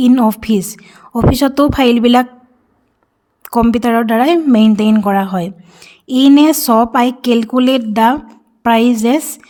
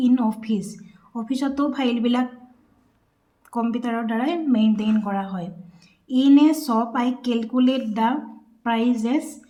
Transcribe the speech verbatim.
In office, অফিচতো ফাইলবিলাক কম্পিউটাৰৰ দ্বাৰাই maintain কৰা হয়। In a shop I calculate the prizes